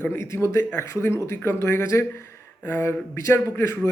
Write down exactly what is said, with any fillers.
কারণ ইতিমধ্যে একশো দিন অতিক্রান্ত হয়ে গেছে, বিচার প্রক্রিয়া শুরু